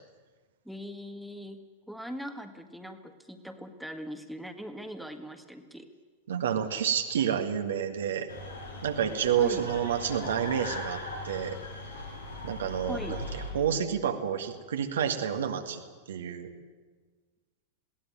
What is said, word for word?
ええ、グアナハトってなんか聞いたことあるんですけど、な、何がありましたっけ？なんかあの景色が有名で、なんか一応そはい、の街の代名詞があって、なんかあの、なんだっはい。け、宝石箱をひっくり返したような街っていう。